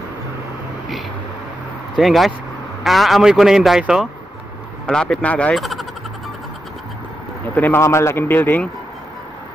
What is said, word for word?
So yan guys, aamoy ko na yung Daiso. Malapit na guys. Ito na yung mga malaking building.